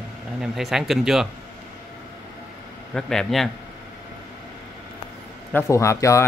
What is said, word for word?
Đấy, anh em thấy sáng kinh chưa? Rất đẹp nha. Rất phù hợp cho